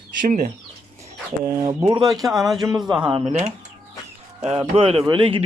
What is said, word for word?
Şimdi e, buradaki anacımız da hamile. E, böyle böyle gidiyor.